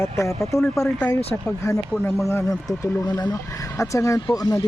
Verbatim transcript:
At uh, patuloy pa rin tayo sa paghanap po ng mga natutulungan ano. At sa ngayon po,